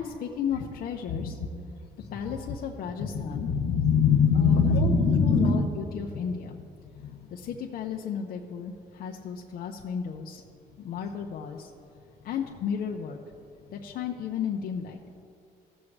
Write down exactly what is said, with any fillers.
Speaking of treasures, the palaces of Rajasthan, uh, home through raw beauty of India. The city palace in Udaipur has those glass windows, marble walls, and mirror work that shine even in dim light.